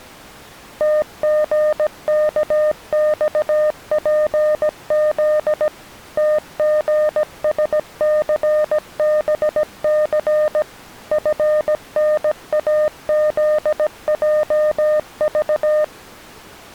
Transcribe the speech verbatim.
(no speech)